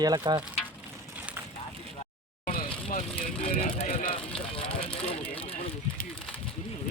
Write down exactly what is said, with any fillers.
ஏலக்காய்